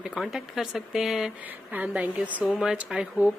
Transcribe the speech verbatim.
पे कांटेक्ट कर सकते हैं। And thank you so much. I hope